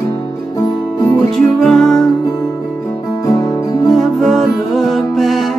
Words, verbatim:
Would you run, never look back?